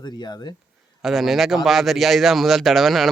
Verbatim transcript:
தெரியாது. அதான் எனக்கும் பார்த்து தெரியாது. இதுதான் முதல் தடவை நான்